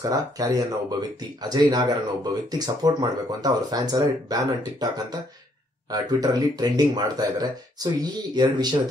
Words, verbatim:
Carry ಅನ್ನೋ ಒಬ್ಬ ವ್ಯಕ್ತಿ, ಅಜಯ್ ನಾಗರ್ ಅನ್ನೋ ಒಬ್ಬ ವ್ಯಕ್ತಿಗೆ ಸಪೋರ್ಟ್ ಮಾಡಬೇಕು ಅಂತ ಅವ್ರ ಫ್ಯಾನ್ಸ್ ಎಲ್ಲ ಬ್ಯಾನ್ ಆನ್ ಟಿಕ್ ಟಾಕ್ ಅಂತ ಟ್ವಿಟರ್ ಅಲ್ಲಿ ಟ್ರೆಂಡಿಂಗ್ ಮಾಡ್ತಾ ಇದ್ದಾರೆ. ಸೊ ಈ ಎರಡು ವಿಷಯ